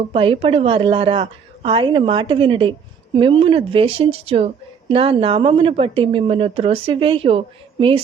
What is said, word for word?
భయపడు వారలారా, ఆయన మాట వినుడి. మిమ్మును ద్వేషించుచు నా నామమును బట్టి మిమ్మను త్రోసివేయు మీ